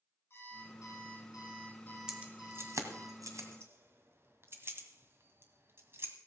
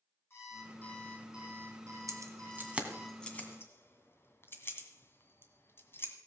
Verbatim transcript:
(no speech)